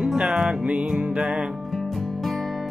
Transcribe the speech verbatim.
knock me down.